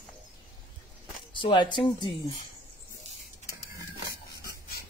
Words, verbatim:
So I think the